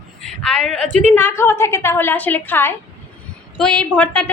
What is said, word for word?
আর যদি না খাওয়া থাকে তাহলে আসলে খায়। তো এই ভর্তাটা